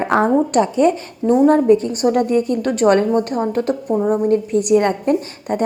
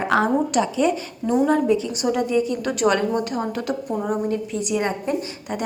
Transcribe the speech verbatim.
আঙুরটাকে নুন আর baking soda দিয়ে কিন্তু জলের মধ্যে অন্তত পনেরো মিনিট ভিজিয়ে রাখবেন, তাতে